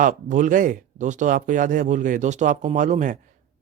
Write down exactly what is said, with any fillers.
आप भूल गए दोस्तों? आपको याद है? भूल गए दोस्तों? आपको मालूम है